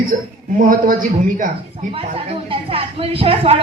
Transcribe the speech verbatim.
महत्वाची भूमिका ही पालकांची. आत्मविश्वास